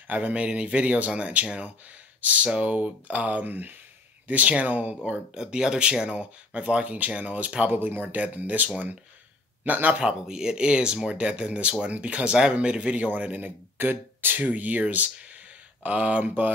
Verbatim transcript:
I haven't made any videos on that channel. So um, this channel, or the other channel, my vlogging channel, is probably more dead than this one. Not not probably, it is more dead than this one, because I haven't made a video on it in a good two years. Um, but